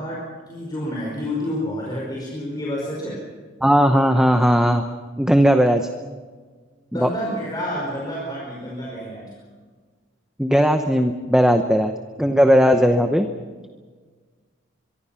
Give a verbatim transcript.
की जो मैगी होती है वो बहुत ज़्यादा टेस्टी होती है, बात सच है। हाँ हाँ हाँ हाँ हाँ, गंगा बैराज। गंगा ब- बैराज, गंगा घाट नहीं, गंगा बैराज। गैराज नहीं, बैराज बैराज, गंगा बैराज है यहाँ पे।